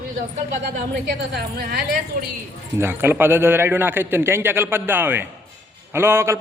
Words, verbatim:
કલ્પા દાદા રાયડું નાખે ક્યાં ક્યાં કલ્પા દાદા આવે હલો કલ્પા